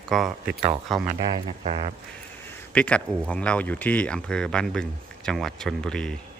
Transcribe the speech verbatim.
ก็ติดต่อเข้ามาได้นะครับพิกัดอู่ของเราอยู่ที่อำเภอบ้านบึงจังหวัดชลบุรี